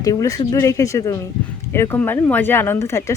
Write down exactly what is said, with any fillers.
এগুলো শুধু রেখেছো তুমি, এরকম মানে মজা আনন্দ থাকতে